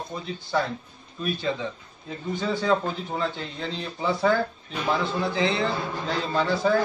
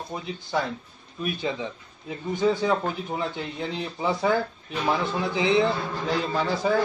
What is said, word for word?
opposite sign to each other, एक दूसरे से अपोजिट होना चाहिए, यानी ये प्लस है ये माइनस होना चाहिए या ये माइनस है